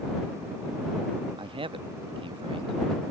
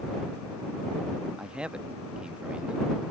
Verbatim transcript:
I have it, he exclaimed.